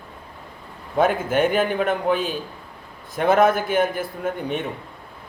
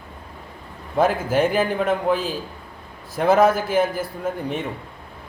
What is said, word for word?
వారికి ధైర్యాన్ని ఇవ్వడం పోయి శవ రాజకీయాలు చేస్తున్నది మీరు.